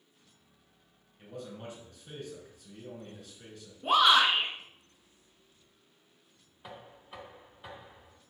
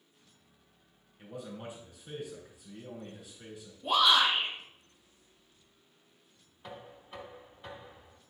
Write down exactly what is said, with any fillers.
It wasn't much of his face I could see, only his face. And... Why?